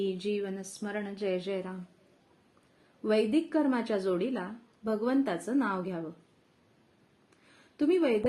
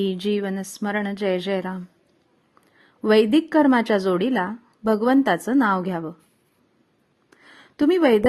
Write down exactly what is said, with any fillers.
जीवन स्मरण जय जय राम. वैदिक कर्माच्या जोडीला भगवंताचं नाव घ्यावं. तुम्ही वैदिक